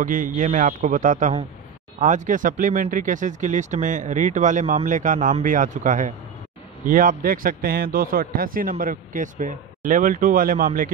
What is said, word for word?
होगी ये मैं आपको बताता हूँ। आज के सप्लीमेंट्री केसेस की लिस्ट में रीट वाले मामले का नाम भी आ चुका है। ये आप देख सकते हैं दो सौ अट्ठासी नंबर केस पे लेवल टू वाले मामले की